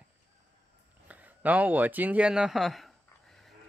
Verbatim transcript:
然后我今天呢，哈，